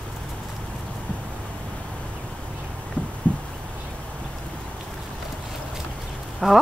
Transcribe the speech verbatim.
Oh.